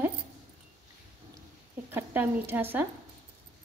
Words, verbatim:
एक खट्टा मीठा सा